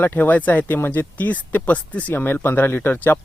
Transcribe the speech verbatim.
ठेवायचं आहे ते म्हणजे तीस ते पस्तीस एम एल पंधरा लिटरच्या